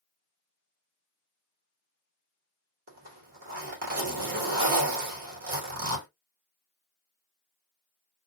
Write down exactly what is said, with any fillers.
(no speech)